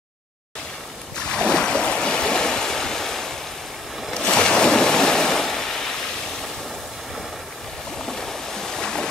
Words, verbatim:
(no speech)